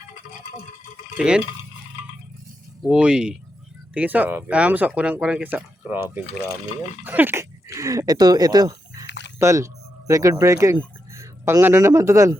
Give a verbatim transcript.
Tingin. Uy. Tingin so. Ah, mo so kurang-kurang kisa. Grabe, grabe yan. ito, ito. Tol, record breaking. Pang ano naman to, tol?